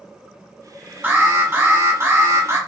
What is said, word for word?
(no speech)